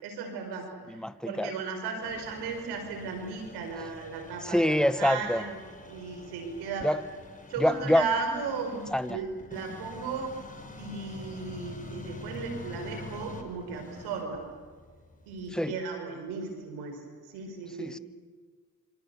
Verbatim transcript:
Eso es verdad. Y Porque masticar. con la salsa bechamel se hace blandita la, la tapa de Sí, exacto. lasaña y se Yo, queda. Yo yo, cuando yo, la hago, lasaña. la pongo y, y después le- la dejo como que absorba. Y Sí, queda buenísimo eso. Sí, sí, sí, sí. sí.